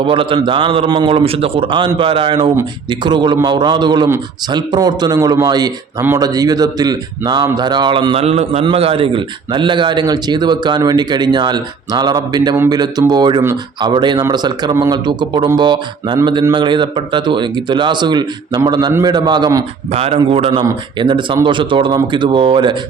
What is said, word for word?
അതുപോലെ തന്നെ ദാനധർമ്മങ്ങളും വിശുദ്ധ ഖുർആൻ പാരായണവും ദിക്റുകളും ഔറാദുകളും സൽപ്രവർത്തനങ്ങളുമായി നമ്മുടെ ജീവിതത്തിൽ നാം ധാരാളം നല്ല നന്മ കാര്യങ്ങൾ നല്ല കാര്യങ്ങൾ ചെയ്തു വെക്കാൻ വേണ്ടി കഴിഞ്ഞാൽ നാളെ റബ്ബിൻ്റെ മുമ്പിലെത്തുമ്പോഴും അവിടെ നമ്മുടെ സൽക്കർമ്മങ്ങൾ തൂക്കപ്പെടുമ്പോൾ നന്മ തിന്മകൾ എഴുതപ്പെട്ട തുലാസുകൾ നമ്മുടെ നന്മയുടെ ഭാഗം ഭാരം കൂടണം. എന്നിട്ട് സന്തോഷത്തോടെ നമുക്കിതുപോലെ